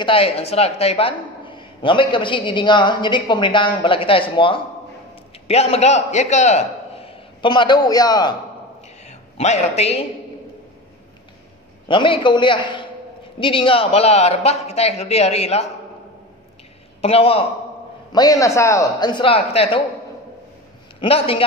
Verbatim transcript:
Kita ansara kita ipan ngamik ke besi di dinga nyedik pemerintah bala kita semua pihak mega ya ke pemadu ya mai reti ngamik ke uliah di dinga bala rebah kita di hari lah pengawal main asal ansara kita tu ndak tinggal